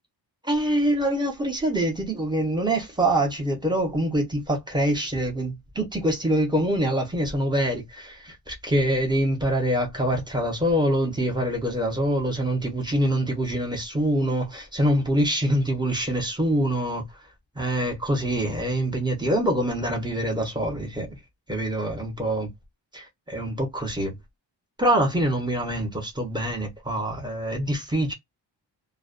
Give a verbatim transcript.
Eh, la vita fuori sede ti dico che non è facile, però comunque ti fa crescere. Tutti questi luoghi comuni alla fine sono veri, perché devi imparare a cavartela da solo, devi fare le cose da solo, se non ti cucini non ti cucina nessuno, se non pulisci non ti pulisce nessuno. È così, è impegnativo, è un po' come andare a vivere da soli, cioè, capito? È un po', è un po' così. Però alla fine non mi lamento, sto bene qua, eh, è difficile.